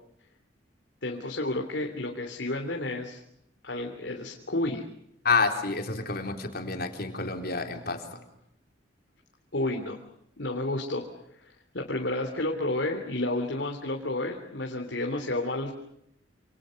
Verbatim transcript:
Ten por seguro que lo que sí venden es, al- es cuy. Ah, sí, eso se come mucho también aquí en Colombia en Pasto. Uy, no, no me gustó. La primera vez que lo probé y la última vez que lo probé, me sentí demasiado mal